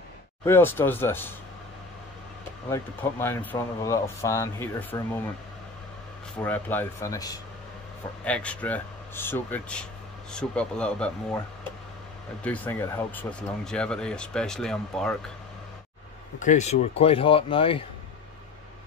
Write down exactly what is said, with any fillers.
Who else does this? I like to put mine in front of a little fan heater for a moment before I apply the finish for extra soakage, soak up a little bit more. I do think it helps with longevity, especially on bark. Okay, so we're quite hot now.